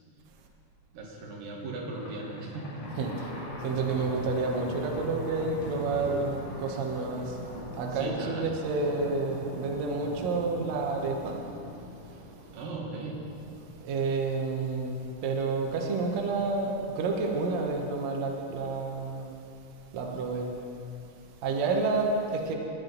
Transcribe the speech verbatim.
Gastronomía pura colombiana. Siento que me gustaría mucho ir a Colombia y probar cosas nuevas. Acá sí, en Chile se vende mucho la arepa. Ah, oh, ok. Eh, pero casi nunca la... Creo que una vez nomás la, la, la probé. Allá es la... Es que